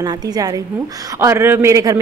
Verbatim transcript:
बनाती जा रही हूँ। और मेरे घर में